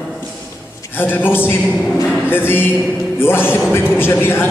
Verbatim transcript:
هذا الموسم الذي يرحب بكم جميعا